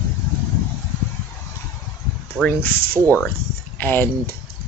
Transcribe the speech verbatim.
bring forth and